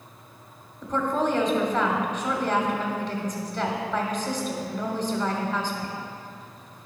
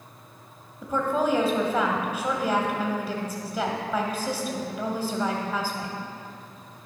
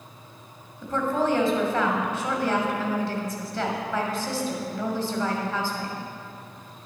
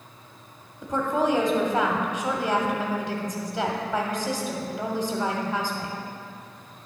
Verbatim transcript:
The portfolios were found shortly after Memory Dickinson's death by her sister and only surviving housemate.